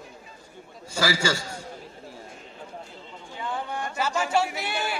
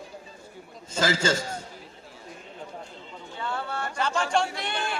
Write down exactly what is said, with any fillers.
side chest